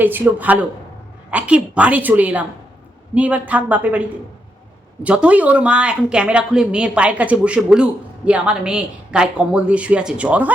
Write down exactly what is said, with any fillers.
ছিল ভালো, একেবারে চলে এলাম, নিয়ে এবার থাক বাপের বাড়িতে। যতই ওর মা এখন ক্যামেরা খুলে মেয়ের পায়ের কাছে বসে বলুক যে আমার মেয়ে গায়ে কম্বল দিয়ে শুয়ে আছে, জ্বর হয়